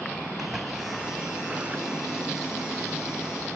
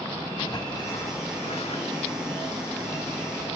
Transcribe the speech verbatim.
(no speech)